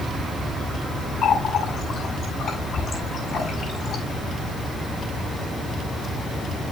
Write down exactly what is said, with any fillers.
(no speech)